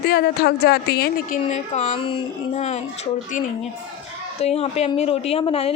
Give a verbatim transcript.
ज़्यादा थक जाती हैं लेकिन काम ना छोड़ती नहीं है। तो यहाँ पे अम्मी रोटियाँ बनाने